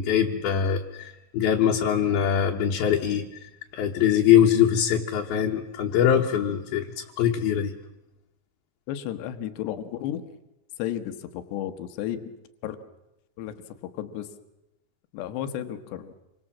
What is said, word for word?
جايب جايب مثلا بن شرقي، تريزيجيه وزيزو في السكه، فاهم؟ فانت ايه رايك في في الصفقات الكتيره دي؟ باشا الأهلي طول عمره سيد الصفقات وسيد القرن. يقول لك الصفقات بس، لا هو سيد القرن.